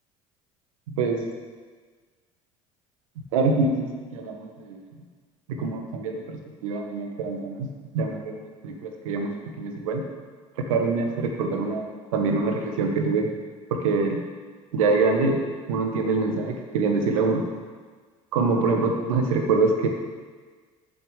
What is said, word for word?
Pues ahora que dices que hablamos de, de cómo cambia tu perspectiva a mí que al menos ya una de las películas que veíamos pequeños igual, Recuerdo me hace recordar una, también una reflexión que tuve, porque ya de grande uno entiende el mensaje que querían decirle a uno. Como por ejemplo, no sé si recuerdas que